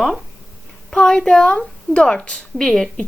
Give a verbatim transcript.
Paydam dört. bir, iki.